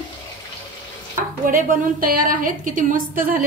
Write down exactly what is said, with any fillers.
वडे बनवून तयार आहेत. किती मस्त झाले.